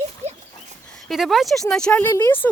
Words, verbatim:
І ти бачиш, в началі лісу